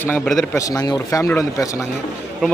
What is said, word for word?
நாங்கள் பிரதர் பேசினாங்க, ஒரு ஃபேமிலியோட வந்து பேசினாங்க. ரொம்ப